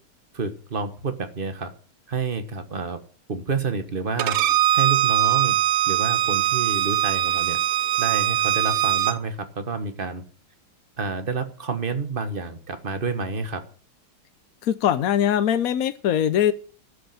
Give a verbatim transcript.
ฝึกลองพูดแบบเนี้ยครับให้กับอ่ากลุ่มเพื่อนสนิทหรือว่าให้ลูกน้องหรือว่าคนที่รู้ใจของเราเนี่ยได้ให้เขาได้รับฟังบ้างไหมครับแล้วก็มีการอ่าได้รับคอมเมนต์บางอย่างกลับมาด้วยไหมอะครับคือก่อนหน้าเนี้ยไม่ไม่ไม่เคยได้